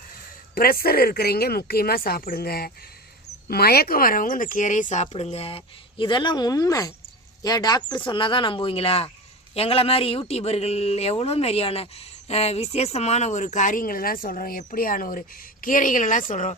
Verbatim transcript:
Pressure இருக்கிறவங்க முக்கியமாக சாப்பிடுங்க. மயக்கம் வரவங்க இந்த கீரையை சாப்பிடுங்க. இதெல்லாம் உண்மை. ஏன் டாக்டர் சொன்னால் தான் நம்புவீங்களா? எங்களை மாதிரி யூடியூபர்கள் எவ்வளோ மாதிரியான விசேஷமான ஒரு காரியங்களெல்லாம் சொல்கிறோம், எப்படியான ஒரு கீரைகளெல்லாம் சொல்கிறோம்.